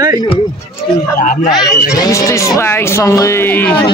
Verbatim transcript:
stage bike सँगै